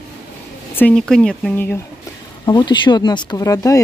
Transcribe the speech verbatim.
Ценника нет на нее. А вот еще одна сковорода.